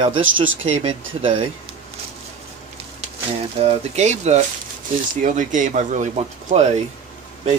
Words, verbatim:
Now this just came in today, and uh, the game that is the only game I really want to play